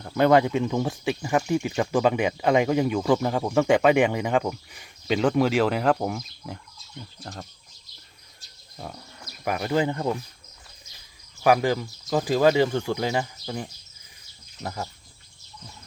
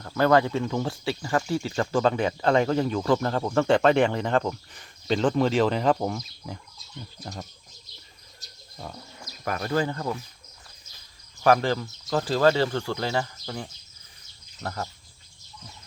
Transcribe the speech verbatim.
ไม่ว่าจะเป็นถุงพลาสติกนะครับที่ติดกับตัวบังแดดอะไรก็ยังอยู่ครบนะครับผมตั้งแต่ป้ายแดงเลยนะครับผมเป็นรถมือเดียวนะครับผมเนี่ยนะครับฝากไว้ด้วยนะครับผมความเดิมก็ถือว่าเดิมสุดๆเลยนะตัวนี้นะครับ